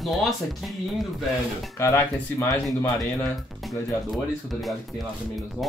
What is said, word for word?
Nossa, que lindo, velho. Caraca, essa imagem de uma arena de gladiadores, que eu tô ligado que tem lá também nos